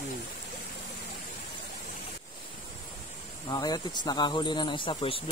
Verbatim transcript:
Hmm. Mga kayotits, nakahuli na ng isa, first